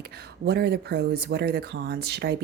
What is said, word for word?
What are the pros? What are the cons? Should I be